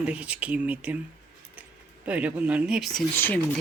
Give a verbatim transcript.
de hiç giymedim. Böyle bunların hepsini şimdi